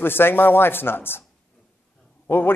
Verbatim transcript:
saying my wife's nuts. Well, what